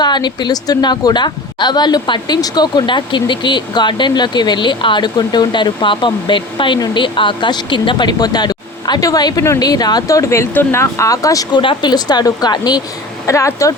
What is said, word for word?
అని పిలుస్తున్నా కూడా వాళ్ళు పట్టించుకోకుండా కిందికి గార్డెన్లోకి వెళ్ళి ఆడుకుంటూ ఉంటారు. పాపం బెడ్ పై నుండి ఆకాష్ కింద పడిపోతాడు. అటువైపు నుండి రాథోడ్ వెళ్తున్న ఆకాష్ కూడా పిలుస్తాడు, కానీ రాథోడ్